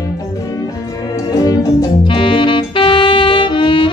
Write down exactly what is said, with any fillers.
(no speech)